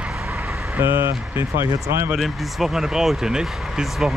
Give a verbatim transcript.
Äh, den fahre ich jetzt rein, weil den, dieses Wochenende brauche ich den nicht. Dieses Wochenende